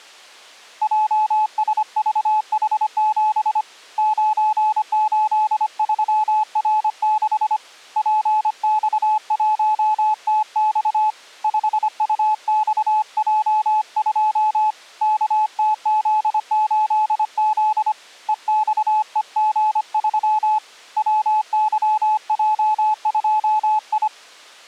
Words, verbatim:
(no speech)